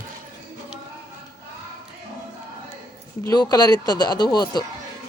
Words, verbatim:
Blue colour ಇತ್ತದು, ಅದು ಹೋತು.